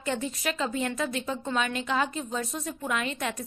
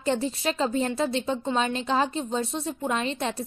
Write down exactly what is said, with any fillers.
के अधीक्षक अभियंता दीपक कुमार ने कहा कि वर्षों से पुरानी तैंतीस